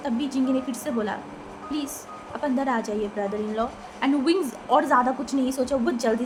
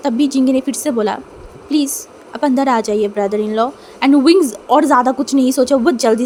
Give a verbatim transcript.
तब भी जिंगी ने फिर से बोला, प्लीज़ आप अंदर आ जाइए brother in law. And wings और ज़्यादा कुछ नहीं सोचा, वो जल्दी